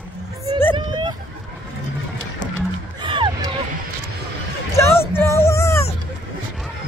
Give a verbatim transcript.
Don't throw up!